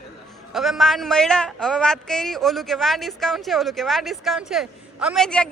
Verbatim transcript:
હવે માન મળ્યા, હવે વાત કરી, ઓલું કે વા ડિસ્કાઉન્ટ છે, ઓલું કે વા ડિસ્કાઉન્ટ છે. અમે જ્યાં